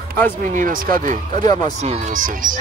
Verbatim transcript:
As meninas, cadê? Cadê a massinha de vocês?